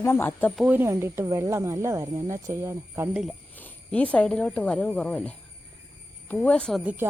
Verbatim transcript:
കാരണം അത്തപ്പൂവിന് വേണ്ടിയിട്ട് വെള്ളം നല്ലതായിരുന്നു, എന്നാ ചെയ്യാൻ കണ്ടില്ല. ഈ സൈഡിലോട്ട് വരവ് കുറവല്ലേ, പൂവെ ശ്രദ്ധിക്കാം.